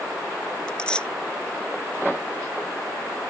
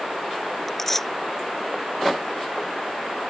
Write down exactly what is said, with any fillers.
(no speech)